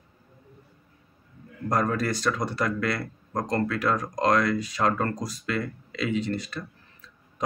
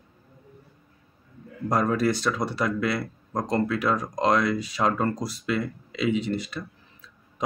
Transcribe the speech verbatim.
বারবার রিস্টার্ট হতে থাকবে বা কম্পিউটার শাটডাউন করবে এই জিনিসটা। তো